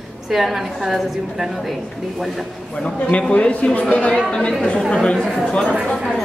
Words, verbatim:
sean manejadas desde un plano de, de igualdad. Bueno, ¿me puede decir usted abiertamente sus preferencias sexuales?